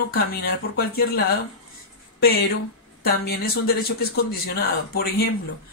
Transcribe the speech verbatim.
caminar por cualquier lado, pero también es un derecho que es condicionado. Por ejemplo,